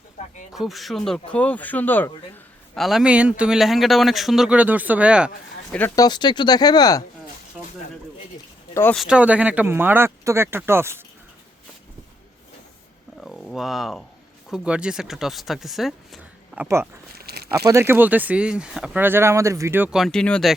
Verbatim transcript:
খুব সুন্দর, খুব সুন্দর। আলামিন, তুমি লেহেঙ্গাটা অনেক সুন্দর করে ধরছো ভাইয়া। এটা টপসটা একটু দেখাইবা? টপসটাও দেখেন, একটা মারাত্মক একটা টপস। ওয়াও, খুব গর্জিয়াস একটা টপস থাকতেছে। আপা, আপনাদেরকে বলতেছি, আপনারা যারা আমাদের ভিডিও কন্টিনিউ